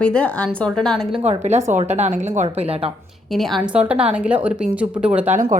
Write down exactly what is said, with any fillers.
അപ്പോൾ ഇത് അൺസോൾട്ടഡ് ആണെങ്കിലും കുഴപ്പമില്ല, സോൾട്ടഡ് ആണെങ്കിലും കുഴപ്പമില്ല കേട്ടോ. ഇനി അൺസോൾട്ടഡ് ആണെങ്കിൽ ഒരു പിഞ്ച് ഉപ്പിട്ട് കൊടുത്താലും